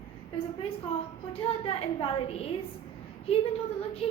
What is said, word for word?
There's a place called Hotel de Invalides. He's been told the location